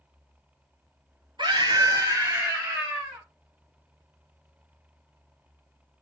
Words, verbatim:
(no speech)